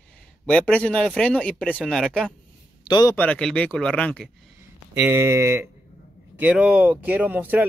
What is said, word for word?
Voy a presionar el freno y presionar acá. Todo para que el vehículo arranque. Eh, quiero, quiero mostrarles.